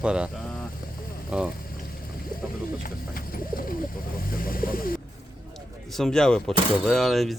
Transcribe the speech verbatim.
Para. Tak. O. Ta wyloteczka jest fajna. To są białe pocztowe, ale widzę.